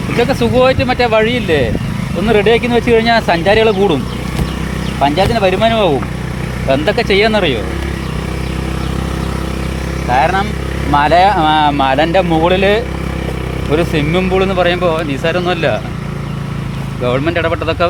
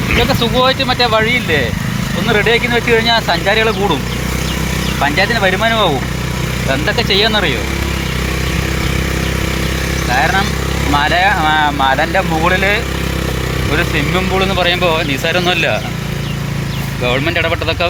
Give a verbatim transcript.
ഇതൊക്കെ സുഖമായിട്ട് മറ്റേ വഴിയില്ലേ ഒന്ന് റെഡിയാക്കിന്ന് വെച്ച് കഴിഞ്ഞാൽ സഞ്ചാരികൾ കൂടും, പഞ്ചായത്തിന് വരുമാനമാവും. എന്തൊക്കെ ചെയ്യാമെന്നറിയോ? കാരണം മല മലൻ്റെ മുകളിൽ ഒരു സ്വിമ്മിംഗ് പൂൾ എന്ന് പറയുമ്പോൾ നിസ്സാരമൊന്നുമല്ല. ഗവൺമെൻറ് ഇടപെട്ടതൊക്കെ